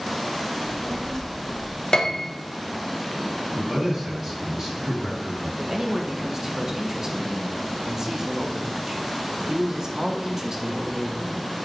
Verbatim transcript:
The weather says the secret record. If anyone becomes too much interested in him and sees little potential, he loses all interest in what they do.